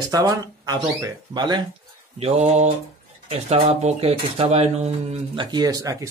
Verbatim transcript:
estaban a tope, ¿vale? Yo estaba porque que estaba en un... Aquí es... Aquí